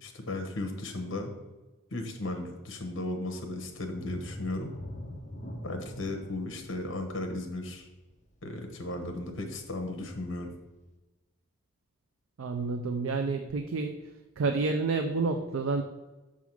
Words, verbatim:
İşte belki yurt dışında, büyük ihtimal yurt dışında olmasını isterim diye düşünüyorum. Belki de bu işte Ankara, İzmir e, civarlarında, pek İstanbul düşünmüyorum. Anladım. Yani peki kariyerine bu noktadan